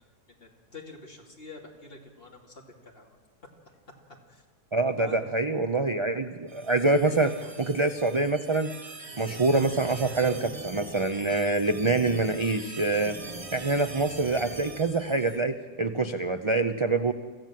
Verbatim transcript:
من التجربة الشخصية بحكي لك إنه أنا مصدق كلامك. اه ده ده حقيقي والله. عايز عايز اقول لك مثلا ممكن تلاقي السعوديه مثلا مشهوره مثلا اشهر حاجه الكبسه مثلا، آه، لبنان المناقيش، آه، احنا هنا في مصر هتلاقي كذا حاجه، هتلاقي الكشري وهتلاقي الكباب